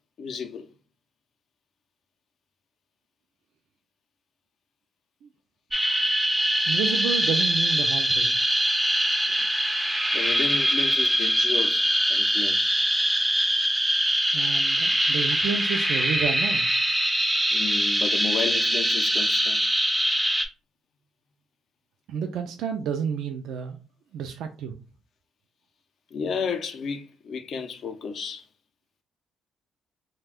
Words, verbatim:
visible. Invisible doesn't mean the harmful. The medium influence is dangerous influence. And the influence is everywhere now. Mm, but the mobile influence is constant. The constant doesn't mean the distractive. Yeah, it's weak weekends focus.